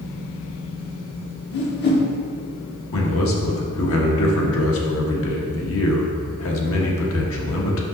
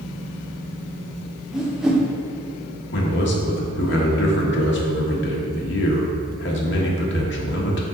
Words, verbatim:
When Elizabeth, who had a different dress for every day of the year, has many potential imitations,